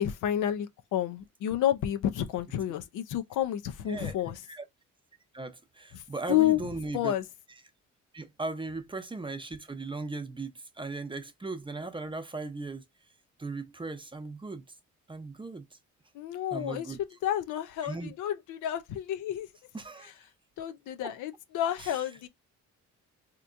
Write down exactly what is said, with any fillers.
they finally come, you will not be able to control yours. It will come with full Yeah, force. that. But I really Full don't know if that. force. I've been repressing my shit for the longest bit, and then it explodes. Then I have another five years to repress. I'm good. I'm good. I'm No, not it's good. that's not I'm healthy. not, Don't do that, please. Don't do that. It's not healthy.